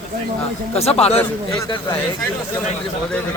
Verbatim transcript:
कसं पाहतात? एकच आहे की मुख्यमंत्री महोदय